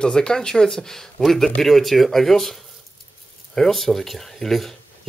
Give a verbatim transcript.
Это заканчивается. Вы берете овес. Овес все-таки? Или